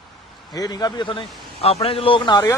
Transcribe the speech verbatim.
ਇਹ ਨਹੀਂਗਾ ਵੀ ਇੱਥੇ ਆਪਣੇ ਲੋਕ ਨਾਰੇ